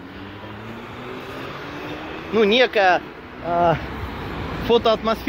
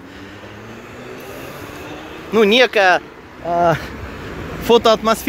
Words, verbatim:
ну, некая э, фотоатмосфера.